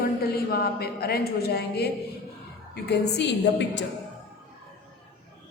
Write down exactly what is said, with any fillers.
Horizontally वहाँ पे arrange हो जाएंगे। You can see in the picture.